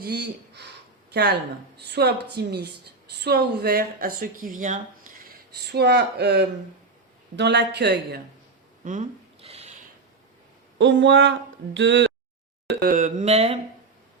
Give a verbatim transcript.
dit calme, sois optimiste, sois ouvert à ce qui vient, sois euh, dans l'accueil. Hmm? Au mois de euh, mai,